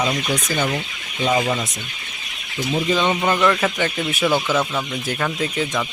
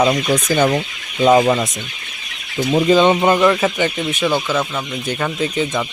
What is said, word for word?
আরাম করছেন এবং লাভবান আছেন। তো মুরগি লালন পালন করার ক্ষেত্রে একটা বিষয় লক্ষ্য রাখুন, আপনি যেখান থেকে জাত